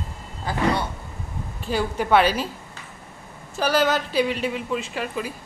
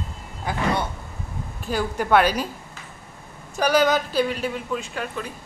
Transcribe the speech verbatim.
এখনো খেয়ে উঠতে পারেনি। চলো এবার টেবিল টেবিল পরিষ্কার করি।